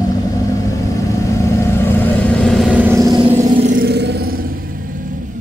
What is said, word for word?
(no speech)